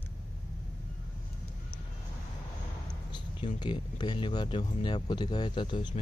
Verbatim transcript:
क्योंकि पहली बार जब हमने आपको दिखाया था तो इसमें